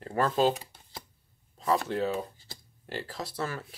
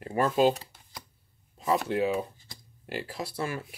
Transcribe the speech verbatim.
a Wurmple, Poplio, a custom